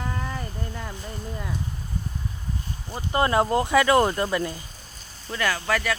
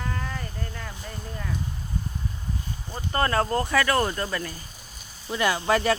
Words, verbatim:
ได้น้ำได้เนื้อโอ้ต้นอะโวคาโดตัวแบบนี้พูดอะบรรยา